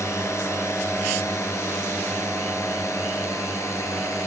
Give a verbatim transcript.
(no speech)